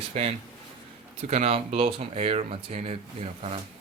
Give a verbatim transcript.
fan to kind of blow some air, maintain it, you know, kind of